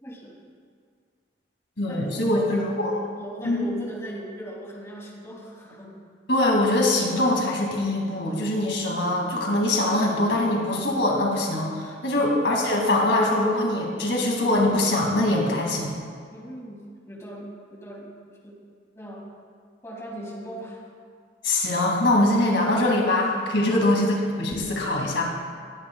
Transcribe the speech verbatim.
对，所以我觉得如果嗯。我不能再犹豫了，我可能要行动。对，我觉得行动才是第一步，就是你什么就可能你想了很多，但是你不做，那不行。那就是而且反过来说，如果你直接去做，你不想，那也不太行。嗯，有道理，有道理，是。那我要抓紧行动吧。行，那我们今天聊到这里吧，可以这个东西再回去思考一下。